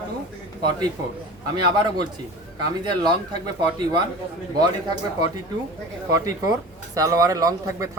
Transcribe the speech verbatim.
Two forty four. আমি আবারও বলছি, কামিজের লং থাকবে ফর্টি ওয়ান, বডি থাকবে ফর্টি টু, ফর্টি ফোর, সালোয়ারের লং থাকবে